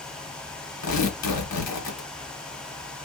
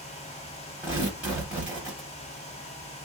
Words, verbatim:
(no speech)